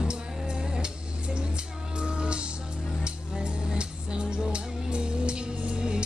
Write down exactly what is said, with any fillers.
words in return, but that's overwhelming.